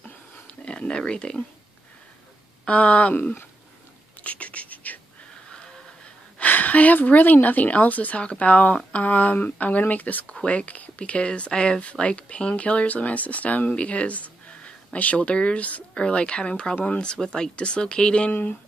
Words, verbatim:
and everything. Um, I have really nothing else to talk about. Um, I'm gonna make this quick because I have like painkillers in my system because my shoulders are like having problems with like dislocating